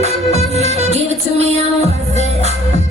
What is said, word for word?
Give it to me, I'm worth it.